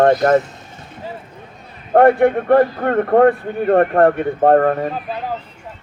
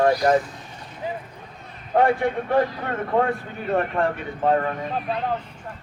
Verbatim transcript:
Alright, guys. Alright, Jacob, go ahead and clear the course. We need to let Kyle get his bye run in.